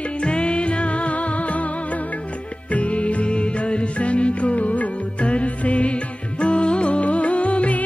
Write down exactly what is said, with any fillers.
नैना तेरे दर्शन को तरसे